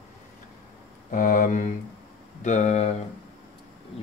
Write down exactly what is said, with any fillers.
Um, the